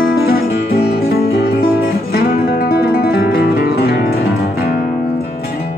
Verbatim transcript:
(no speech)